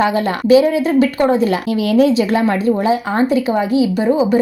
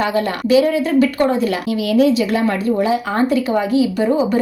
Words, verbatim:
ಆಗಲ್ಲ, ಬೇರೆಯವ್ರ ಎದುರು ಬಿಟ್ಕೊಡೋದಿಲ್ಲ. ನೀವ್ ಏನೇ ಜಗಳ ಮಾಡಿದ್ರು ಒಳ ಆಂತರಿಕವಾಗಿ ಇಬ್ಬರು ಒಬ್ಬರು